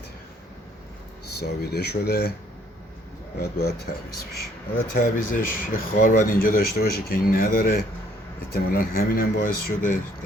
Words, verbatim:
سابیده شده، بعد باید تعویض بشه. حالا تعویضش یه خار باید اینجا داشته باشه که این نداره، احتمالاً همینم باعث شده